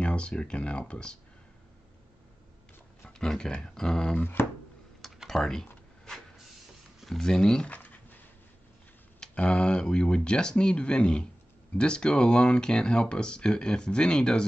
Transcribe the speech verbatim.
else here can help us. Okay, um, party. Vinny. Uh, we would just need Vinny. Disco alone can't help us. If, if Vinny doesn't